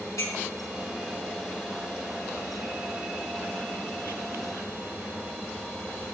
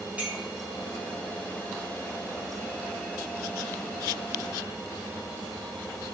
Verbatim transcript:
(no speech)